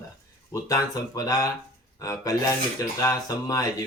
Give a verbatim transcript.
उत्थान संपदा, कल्याण मित्रता, सम्मा